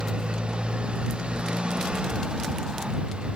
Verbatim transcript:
(no speech)